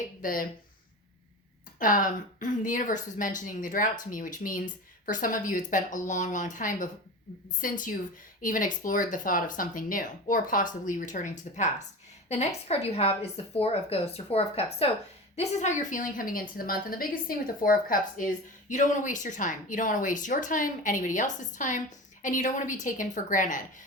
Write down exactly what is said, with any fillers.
the um, the universe was mentioning the drought to me, which means for some of you, it's been a long, long time before, since you've even explored the thought of something new or possibly returning to the past. The next card you have is the Four of Ghosts or Four of Cups. So this is how you're feeling coming into the month. And the biggest thing with the Four of Cups is you don't want to waste your time. You don't want to waste your time, anybody else's time, and you don't want to be taken for granted.